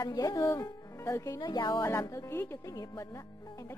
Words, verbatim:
anh dễ thương. Từ khi nó vào làm thư ký cho xí nghiệp mình á, em đã